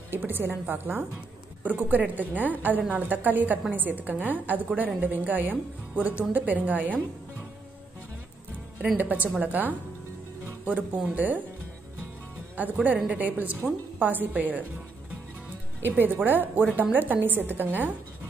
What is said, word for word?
எப்படி செய்யலாம்னு பார்க்கலாம். ஒரு குக்கர் எடுத்துக்கங்க. அதில் நாலு தக்காளியை கட் பண்ணி சேர்த்துக்கங்க. அது கூட ரெண்டு வெங்காயம், ஒரு துண்டு பெருங்காயம், ரெண்டு பச்சை மிளகாய், ஒரு பூண்டு, அது கூட ரெண்டு டேபிள் ஸ்பூன் பாசிப்பயிறு. இப்போ இது கூட ஒரு டம்ளர் தண்ணி சேர்த்துக்கங்க.